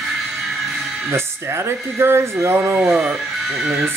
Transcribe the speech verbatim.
The static, you guys, we all know what it means.